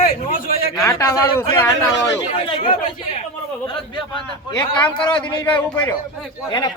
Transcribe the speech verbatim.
આટા વાળું છે, આટા વાળું. એક કામ કરો દિનેશભાઈ, ઉભો રહ્યો એને